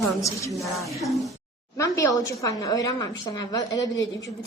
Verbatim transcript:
çəkimləri aiddir. Mən bioloji fənni öyrənməmişdən əvvəl elə bilirdim ki,